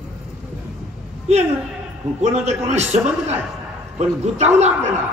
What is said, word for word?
ये ना कोणाचा कोणाशी संबंध काय पण गुतावला आपल्याला